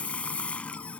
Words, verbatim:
(no speech)